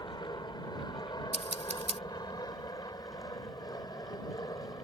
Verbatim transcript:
(no speech)